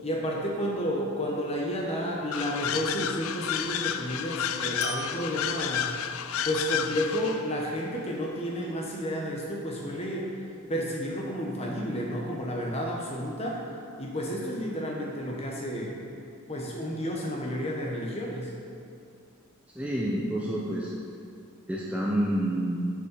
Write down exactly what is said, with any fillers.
Y aparte cuando, cuando la I A da la mejor solución posible que tuvimos eh, a un problema pues complejo, la gente que no tiene más idea de esto pues suele percibirlo como infalible, ¿no? Como la verdad absoluta, y pues esto es literalmente lo que hace pues un Dios en la mayoría de religiones. Sí, incluso pues están